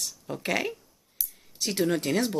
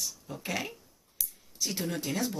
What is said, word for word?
¿ok? Si tú no tienes